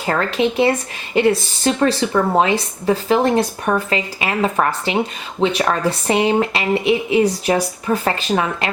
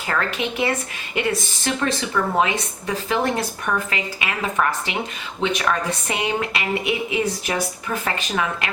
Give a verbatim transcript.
carrot cake is. It is super, super moist. The filling is perfect, and the frosting, which are the same, and it is just perfection on every